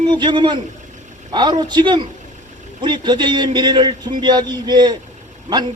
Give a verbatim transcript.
한국 경험은 바로 지금 우리 거제의 미래를 준비하기 위해 만